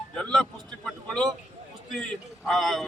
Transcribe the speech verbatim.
ಎಲ್ಲ ಕುಸ್ತಿಪಟುಗಳು ಕುಸ್ತಿ